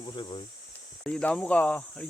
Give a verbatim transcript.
보세요, 거의. 이 나무가